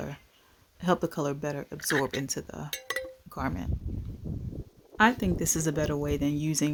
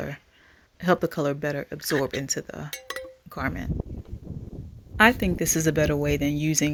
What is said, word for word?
help the color better absorb into the garment. I think this is a better way than using